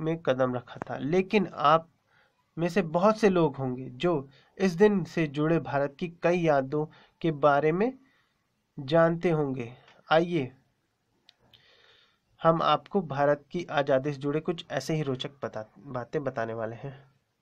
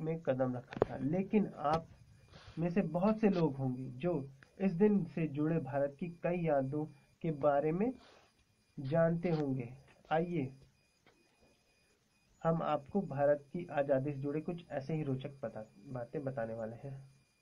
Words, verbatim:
में कदम रखा था। लेकिन आप में से बहुत से लोग होंगे जो इस दिन से जुड़े भारत की कई यादों के बारे में जानते होंगे। आइए हम आपको भारत की आज़ादी से जुड़े कुछ ऐसे ही रोचक बता बातें बताने वाले हैं।